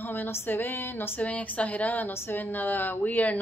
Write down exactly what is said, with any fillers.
Más o menos se ven, no se ven exageradas, no se ven nada weird.